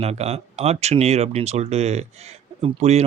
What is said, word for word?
ஆற்று நீர் அப்படின்னு சொல்லிட்டு புரியுற